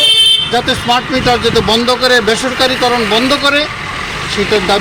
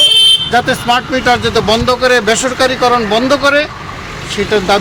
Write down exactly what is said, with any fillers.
যাতে smart meter যাতে বন্ধ করে, বেসরকারিকরণ বন্ধ করে সেটার দাবি